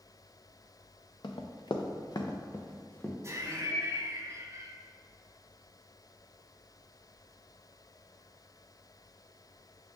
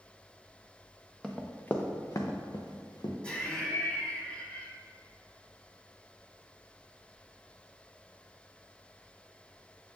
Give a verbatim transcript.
(no speech)